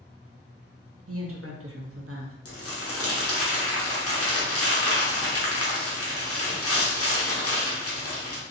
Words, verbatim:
He interrupted her with a laugh.